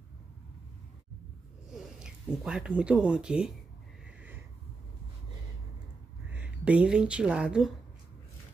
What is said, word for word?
Um quarto muito bom aqui. Bem ventilado.